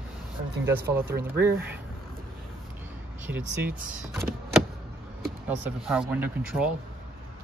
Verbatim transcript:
Everything does follow through in the rear. Heated seats. You also have a power window control.